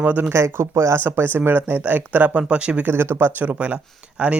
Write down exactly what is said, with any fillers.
मधून काही खूप असं पैसे मिळत नाहीत. एक तर आपण पक्षी विकत घेतो पाचशे रुपयाला आणि